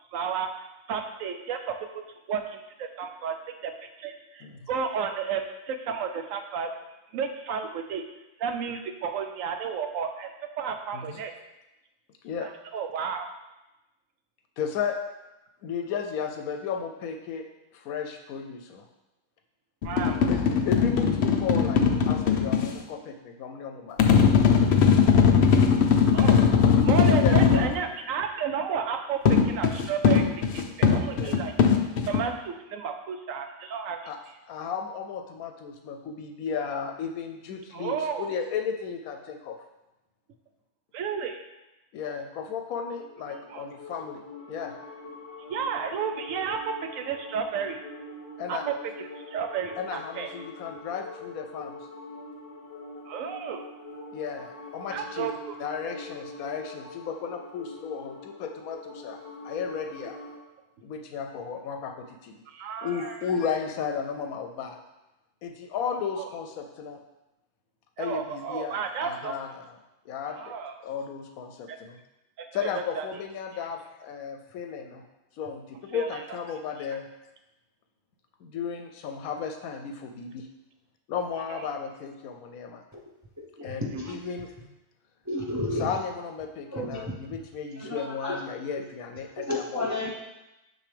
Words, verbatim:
flower Saturday, just for people to walk into the sunflower, take the pictures, go on um, take some of the sunflowers, make fun with it. That music for whole year, and people have fun with it. Yeah. Oh wow. They say New Jersey has a baby on pay fresh produce. Wow. The people people like as they go picnic, I'm the only man. Oh, more than that, I have the number of apple picking up strawberry picking, like tomatoes, them are pushed out. They don't have. I have almost tomatoes, but could be beer, even jute leaves, oh. Anything you can think of. Really? Yeah, Kofokoni, like on the family. Yeah. Yeah, it will be. Yeah, apple picking is strawberry. And apple I, picking is strawberry. And I have okay. You can drive through the farms. Oh. Yeah. How much cheap directions, directions. You but gonna post no two per tomatoes. Are you ready? Waiting for one packet of tea. Who right inside and no mama will buy. It's all those concepts, you know. Oh, oh, wow, that's uh, yeah, all those concepts, you know. So that for being that uh, feeling, so the people can come over there during some harvest time before B B. No more about to take your money, man. And even so, I'm going to be picking up. You bet me you should one year and